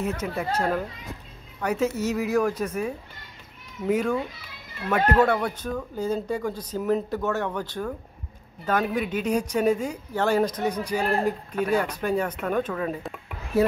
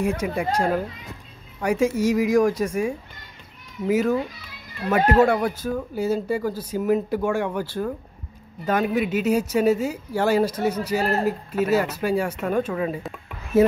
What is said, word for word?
HN tech channel. అయితే ఈ video వచ్చేసి మీరు మట్టి గోడ అవ్వచ్చు, లేదంటే కొంచెం సిమెంట్ గోడ అవ్వచ్చు, దానికి మీరు డిటిహెచ్ అనేది ఎలా ఇన్స్టాలేషన్ చేయాలనేది మీకు క్లియర్గా ఎక్స్ప్లెయిన్ చేస్తాను. చూడండి.